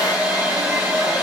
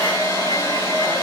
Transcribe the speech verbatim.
(no speech)